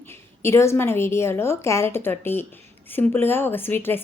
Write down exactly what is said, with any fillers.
ఈరోజు మన వీడియోలో క్యారెట్ తోటి సింపుల్గా ఒక స్వీట్ రెసిపీ